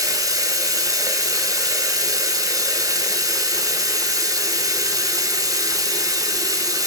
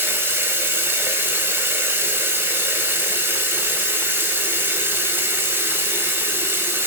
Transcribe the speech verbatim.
(no speech)